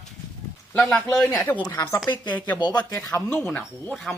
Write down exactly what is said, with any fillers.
หลักๆเลยเนี่ยที่ผมถามสเปคแกแกบอกว่าแกทำนู่นน่ะโหทำ